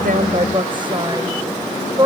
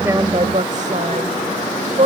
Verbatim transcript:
Down by Buck's side.